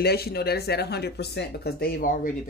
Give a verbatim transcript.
Let you know that it's at one hundred percent because they've already been